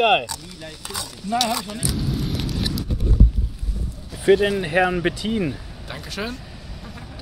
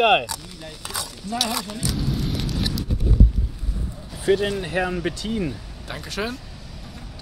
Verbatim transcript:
Geil. Nein, habe ich noch nicht. Für den Herrn Bettin. Dankeschön.